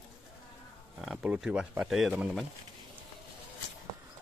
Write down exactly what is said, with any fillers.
Nah, perlu diwaspadai ya teman-teman.